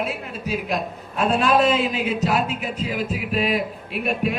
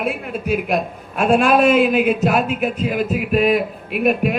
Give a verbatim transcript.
நடத்தி இருக்கார். அதனால இன்னைக்கு ஜாதி கட்சியை வச்சுக்கிட்டு இங்க